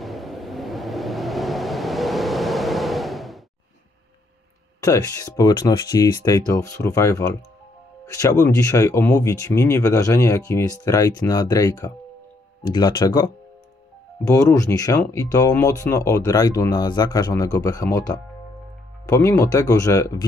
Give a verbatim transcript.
Cześć społeczności State of Survival. Chciałbym dzisiaj omówić mini wydarzenie, jakim jest raid na Drake'a. Dlaczego? Bo różni się i to mocno od rajdu na zakażonego Behemota. Pomimo tego, że